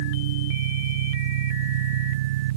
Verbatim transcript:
(no speech)